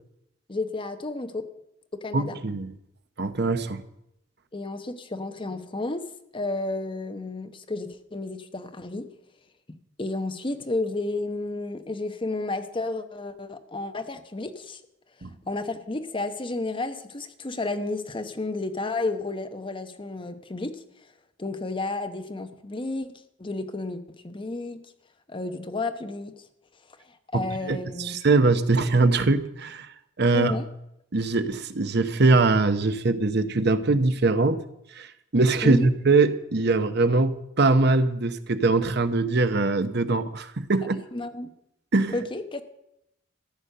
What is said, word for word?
J'étais à Toronto, au Canada. Ok, intéressant. Et ensuite, je suis rentrée en France, euh, puisque j'ai fait mes études à Paris. Et ensuite, euh, j'ai, j'ai fait mon master euh, en affaires publiques. En affaires publiques, c'est assez général, c'est tout ce qui touche à l'administration de l'État et aux, rela- aux relations euh, publiques. Donc, euh, il y a des finances publiques, de l'économie publique, euh, du droit public. Ok, tu Euh, sais, bah, je te dis un truc. Euh, mhm. j'ai j'ai fait, euh, j'ai fait des études un peu différentes, mais ce que j'ai Mhm. fait, il y a vraiment pas mal de ce que tu es en train de dire euh, dedans. Ah, marrant. Ok.